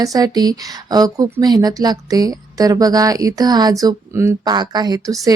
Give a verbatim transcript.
साठी खूप मेहनत लागते. तर बघा इथं हा जो पाक आहे तो सेट